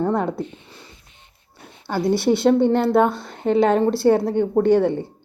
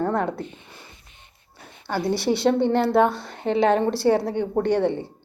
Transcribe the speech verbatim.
നടത്തി. അതിനുശേഷം പിന്നെ എന്താ എല്ലാവരും കൂടി ചേർന്ന് കൂടിയതല്ലേ,